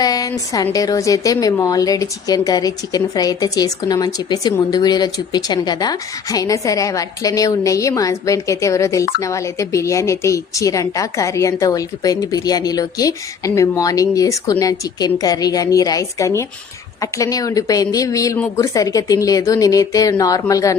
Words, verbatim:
Friends Sunday రోజు అయితే మేము already chicken curry chicken fry అయితే చేసుకున్నామని చెప్పేసి ముందు వీడియోలో చూపించాను కదా. అయినా సరే అవి అట్లనే ఉన్నాయి. మా హస్బెండ్కి అయితే ఎవరో తెలిసిన వాళ్ళైతే బిర్యానీ అయితే ఇచ్చిరంట. కర్రీ అంతా ఒలికిపోయింది బిర్యానీలోకి. అండ్ మేము మార్నింగ్ చేసుకున్నాం చికెన్ కర్రీ కానీ రైస్ కానీ అట్లనే ఉండిపోయింది. వీళ్ళు ముగ్గురు సరిగ్గా తినలేదు. నేనైతే నార్మల్గా